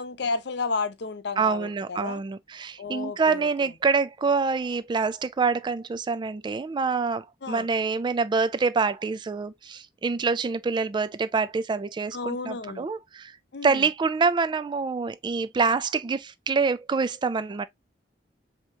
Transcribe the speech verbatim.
కేర్‌ఫుల్‌గా వాడుతూ ఉంటాం గాబట్టి అవును. కదా! అవును. ఇంకా ఓకే. ఓకే. నేనెక్కడ ఎక్కువ ఈ ప్లాస్టిక్ వాడకాన్ని చూసానంటే, మా మన ఆ! ఏమైనా బర్త్‌డే పార్టీసు, ఇంట్లో చిన్న పిల్లల బర్త్‌డే పార్టీస్ అవి అవునవును. చేసుకుంటున్నప్పుడు, హ్మ్. తెలియకుండా మనము ఈ ప్లాస్టిక్ గిఫ్ట్‌లే ఎక్కువ ఇస్తామనమాట.